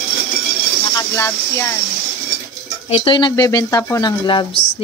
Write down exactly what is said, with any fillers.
Naka-gloves yan. Ito yung nagbebenta po ng gloves.